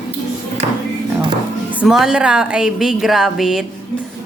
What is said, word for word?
Oh. Small ra ay big rabbit.